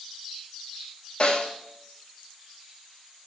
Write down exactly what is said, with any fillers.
(no speech)